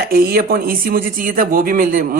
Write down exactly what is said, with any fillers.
ए ई upon ई सी मुझे चाहिए था, वो भी मिल